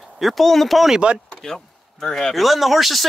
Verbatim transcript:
You're pulling the pony, bud. Yep, very happy. You're letting the horses sing.